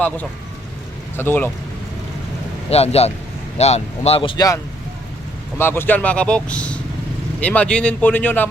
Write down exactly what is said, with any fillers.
Umagos oh. Sa dulo. Yan, dyan. Yan, umagos dyan. Umagos dyan mga kaboks. Imaginin po ninyo na